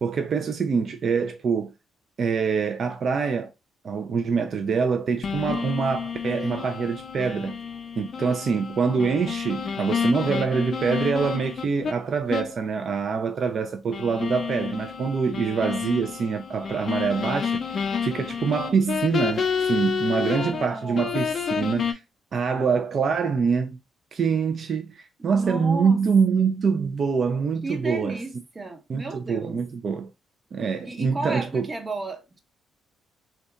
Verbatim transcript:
Porque pensa o seguinte, é tipo, é, a praia, alguns metros dela, tem tipo uma, uma, pe- uma barreira de pedra. Então, assim, quando enche, ah, você não vê a barreira de pedra e ela meio que atravessa, né? A água atravessa para outro lado da pedra. Mas quando esvazia, assim, a, a, a maré baixa, fica tipo uma piscina, assim, uma grande parte de uma piscina, água clarinha, quente. Nossa, é muito, Nossa, muito boa, muito que boa, assim. delícia! Muito Meu boa, Deus. muito boa. É, E, e qual então, época que tipo, é boa?